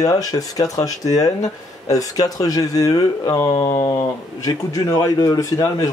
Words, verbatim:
F quatre H T N, F quatre G V E, en... j'écoute d'une oreille le, le final mais je